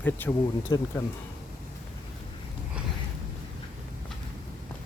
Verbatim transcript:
เพชรบูรณ์เช่นกัน